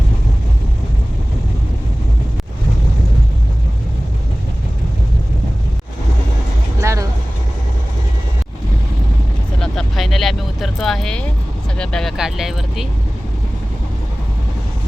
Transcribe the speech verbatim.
लाडू चला आता फायनली आम्ही उतरतो आहे. सगळ्या बॅगा काढल्या आहे वरती.